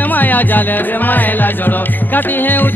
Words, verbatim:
माया जाल रे मायला जोड़ो कहती है